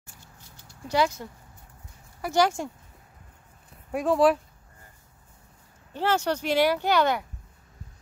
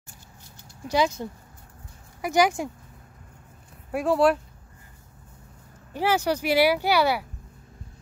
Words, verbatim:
Jackson. Hi, Jackson. Where you going, boy? You're not supposed to be in there. Get out of there.